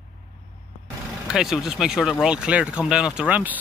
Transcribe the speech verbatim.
Okay, so we'll just make sure that we're all clear to come down off the ramps.